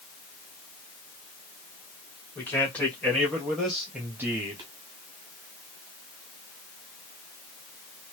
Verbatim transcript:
We can't take any of it with us? Indeed.